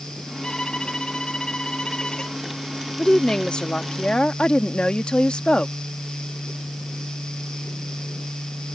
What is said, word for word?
Good evening, Mister Lapierre. I didn't know you till you spoke.